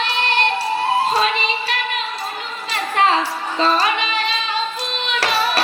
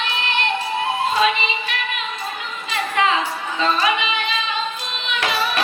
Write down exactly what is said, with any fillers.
হরি নানা হলু কাছা